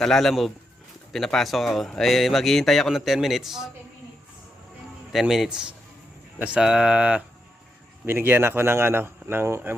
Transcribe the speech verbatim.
Talala Move. Pinapasok ako. Ay, maghihintay ako ng ten minutes. Oh, ten minutes. ten minutes. Tapos, uh, binigyan ako ng ano, ng